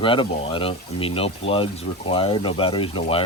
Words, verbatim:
Incredible. I don't, I mean, no plugs required, no batteries, no wires.